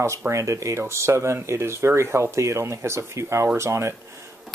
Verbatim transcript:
house branded eight oh seven. It is very healthy. It only has a few hours on it.